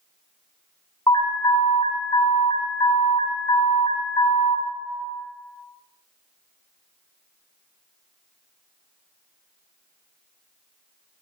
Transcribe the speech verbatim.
(no speech)